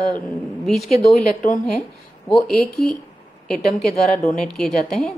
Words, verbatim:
बीच के दो इलेक्ट्रॉन हैं वो एक ही एटम के द्वारा डोनेट किए जाते हैं।